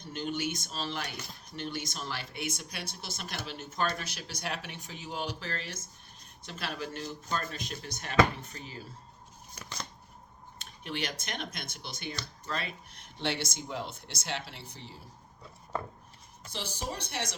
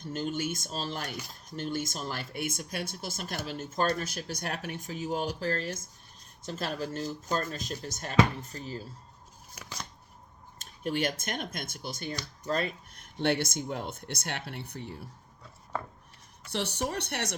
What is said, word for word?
New lease on life. New lease on life. Ace of Pentacles. Some kind of a new partnership is happening for you all, Aquarius. Some kind of a new partnership is happening for you. Here we have Ten of Pentacles here, right? Legacy wealth is happening for you. So Source has a